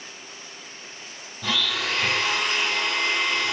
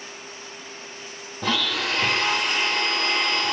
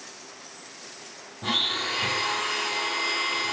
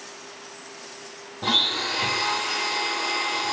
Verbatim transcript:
(no speech)